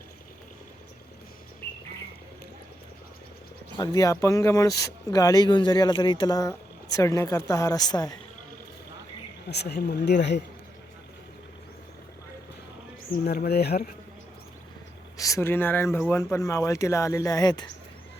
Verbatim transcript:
अगदी अपंग माणूस गाडी घेऊन जरी आला तरी त्याला चढण्याकरता हा रस्ता आहे. असं हे मंदिर आहे. नर्मदे हर. सूर्यनारायण भगवान पण मावळतीला आलेले आहेत.